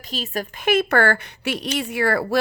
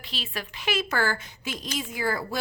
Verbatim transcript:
piece of paper, the easier it will